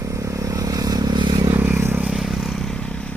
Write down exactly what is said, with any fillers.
(no speech)